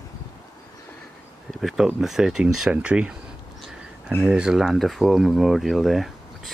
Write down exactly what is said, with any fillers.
It was built in the thirteenth century, and there's a Land of War memorial there.